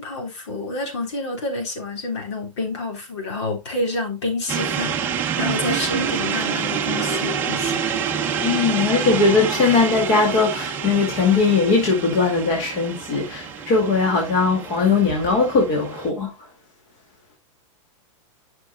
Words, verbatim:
泡芙，我在重庆的时候特别喜欢去买那种冰泡芙，然后配上冰淇淋，然后再吃一口那两个东西。嗯，而且觉得现在大家的那个甜品也一直不断的在升级，这回好像黄油年糕特别火。